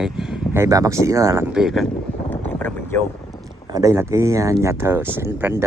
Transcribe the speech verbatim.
hay ba bác sĩ là làm việc đó. Thì bắt đầu mình vô. Ở đây là cái nhà thờ Saint Brendan.